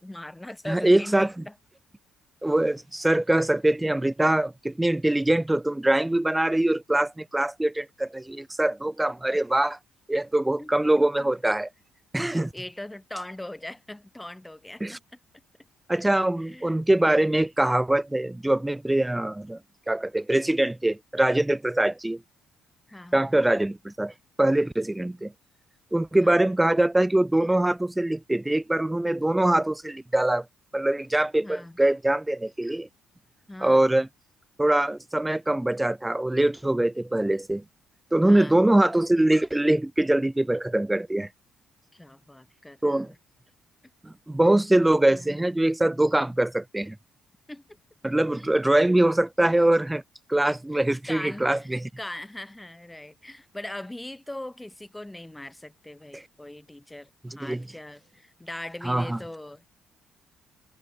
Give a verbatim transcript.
मारना एक जरूरी नहीं साथ था। वो सर कह सकते थे, अमृता कितनी इंटेलिजेंट हो तुम, ड्राइंग भी बना रही हो और क्लास में क्लास भी अटेंड कर रही हो, एक साथ दो काम, अरे वाह, यह तो बहुत कम लोगों में होता है। ये तो टॉन्ट हो जाए, टॉन्ट हो गया। अच्छा, उन- उनके बारे में एक कहावत है, जो अपने प्रे, अ, क्या कहते हैं, प्रेसिडेंट थे, राजेंद्र प्रसाद जी, हाँ हाँ डॉक्टर राजेंद्र प्रसाद, पहले प्रेसिडेंट थे। उनके हाँ। बारे में कहा जाता है कि वो दोनों हाथों से लिखते थे। एक बार उन्होंने दोनों हाथों से लिख डाला, मतलब एग्जाम पेपर हाँ गए एग्जाम देने के लिए, हाँ और थोड़ा समय कम बचा था, वो लेट हो गए थे पहले से, तो उन्होंने हाँ। दोनों हाथों से लिख लिख के जल्दी पेपर खत्म कर दिया। क्या बात कर तो रहे हो। बहुत से लोग ऐसे हैं जो एक साथ दो काम कर सकते हैं, मतलब ड्राइंग भी हो सकता है और क्लास में, हिस्ट्री की कान क्लास में। कान राइट। बट अभी तो किसी को नहीं मार सकते भाई, कोई टीचर जी। हाथ क्या, डांट भी हाँ दे हाँ। तो